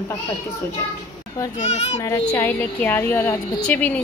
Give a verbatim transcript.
पापा के सो जाए। और जो है मैं चाय लेके आ रही हूँ और आज बच्चे भी नहीं